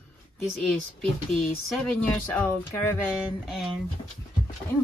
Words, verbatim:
This is fifty-seven years old caravan, and